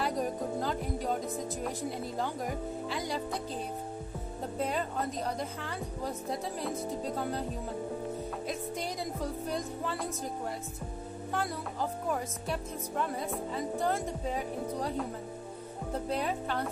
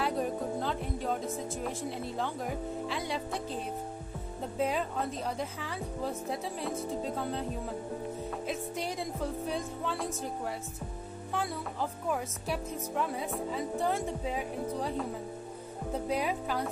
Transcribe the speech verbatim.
tiger could not endure the situation any longer and left the cave. The bear, on the other hand, was determined to become a human. It stayed and fulfilled Huaneng's request. Huaneng, of course, kept his promise and turned the bear into a human. The bear